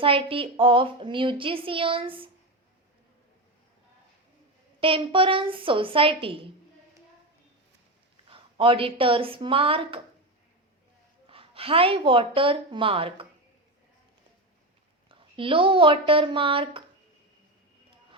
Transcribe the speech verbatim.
Society of Musicians, Temperance Society, Auditor's Mark, High Water Mark, Low Water Mark,